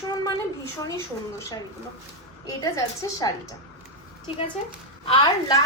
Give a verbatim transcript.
ভীষণ মানে ভীষণই সুন্দর শাড়িগুলো। এটা যাচ্ছে শাড়িটা, ঠিক আছে। আর